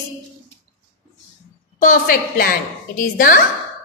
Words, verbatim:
perfect plan. It is the